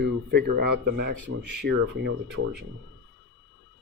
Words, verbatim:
to figure out the maximum shear if we know the torsion.